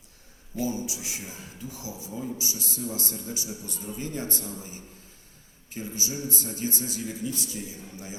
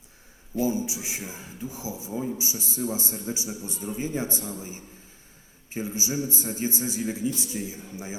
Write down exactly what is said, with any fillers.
łączy się duchowo i przesyła serdeczne pozdrowienia całej pielgrzymce diecezji legnickiej na